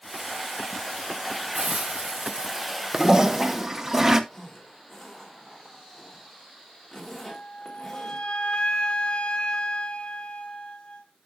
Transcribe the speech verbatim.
(no speech)